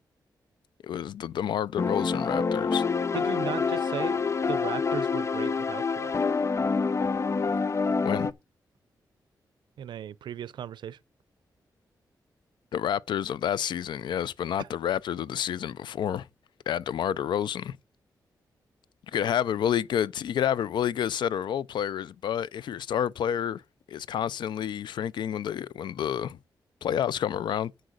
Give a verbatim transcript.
It was the DeMar DeRozan Raptors. Did you not just say the Raptors were great without Kawhi? When? In a previous conversation. The Raptors of that season, yes, but not the Raptors of the season before. They had DeMar DeRozan. You could have a really good, you could have a really good set of role players, but if your star player is constantly shrinking when the when the playoffs come around,